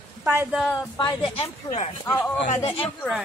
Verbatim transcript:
by the by the emperor. Oh, oh by the emperor.